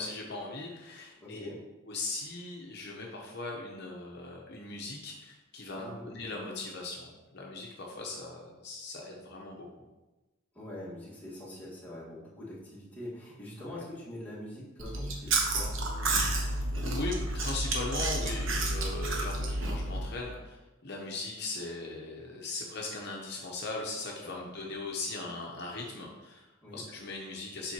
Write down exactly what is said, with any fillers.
si j'ai pas envie et OK. aussi je mets parfois une, heu, une musique qui va me donner la motivation. La musique parfois ça ça aide vraiment beaucoup. Ouais, la musique, c'est essentiel, c'est vrai, pour beaucoup d'activités et justement, est-ce que tu mets de la musique, toi, quand tu fais du sport? Oui, principalement oui, heu, là quand je m'entraîne, la musique c'est c'est presque un indispensable, c'est ça qui va me donner aussi un un rythme parce Oui. que je mets une musique assez